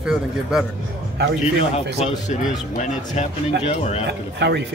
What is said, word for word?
field and get better. How are you Do you feeling know how physically? Close it is when it's happening, Joe, or after the field? How are you feeling?